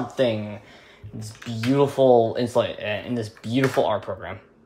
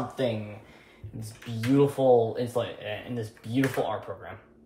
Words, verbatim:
thing, this beautiful, it's like in this beautiful art program.